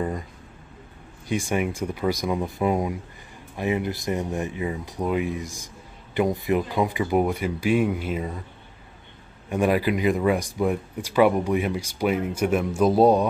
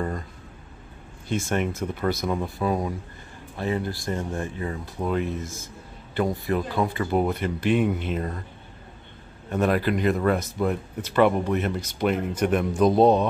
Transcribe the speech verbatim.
He's saying to the person on the phone, I understand that your employees don't feel comfortable with him being here. And then I couldn't hear the rest, but it's probably him explaining to them the law.